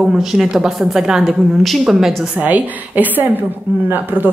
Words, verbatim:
un uncinetto abbastanza grande, quindi un cinque e mezzo sei, è sempre un prodotto